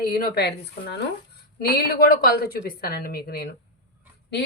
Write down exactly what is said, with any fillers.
Eno pad తీసుకున్నాను. నీళ్లు కూడా కొలత చూపిస్తానండి మీకు నేను.